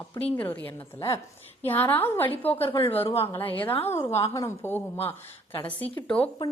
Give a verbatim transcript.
அப்படிங்கிற ஒரு எண்ணத்தில் யாராவது வழிபோக்கர்கள் வருவாங்களா, ஏதாவது ஒரு வாகனம் போகுமா, கடைசிக்கு டோக் பண்ணி